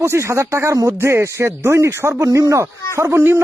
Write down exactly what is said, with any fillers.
পঁচিশ হাজার টাকার মধ্যে সে দৈনিক সর্বনিম্ন সর্বনিম্ন